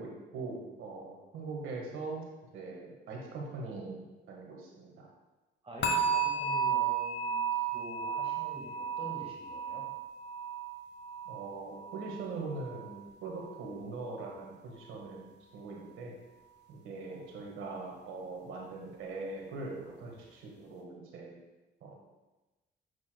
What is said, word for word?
있고, 어, 한국에서 이제 아이티 컴퍼니 다니고 있습니다. 아이티 컴퍼니면 주로 하시는 일이 어떤 일이신 거예요? 어, 포지션으로는 프로덕트 오너라는 포지션을 지니고 있는데, 이게 저희가 어, 만든 앱을 어떤 식으로 이제 어,